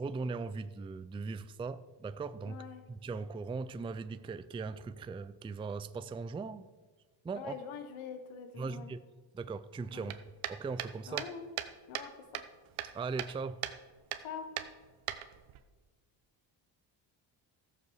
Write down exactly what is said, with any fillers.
redonner envie de, de vivre ça, d'accord? Donc, Ouais. tu me tiens au courant. Tu m'avais dit que- qu'il y a un truc euh, qui va se passer en juin? Non, Ouais, en juin, juillet, tous les juin, deux, ouais. juillet. D'accord, tu me tiens au courant. Ok, on fait comme ça. Ouais, ouais, on fait ça. Allez, ciao. Ciao.